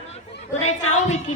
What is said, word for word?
কোথায় চাও বিক্রি